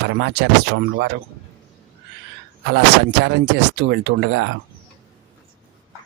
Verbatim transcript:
పరమాచార్య స్వాముల వారు అలా సంచారం చేస్తూ వెళ్తుండగా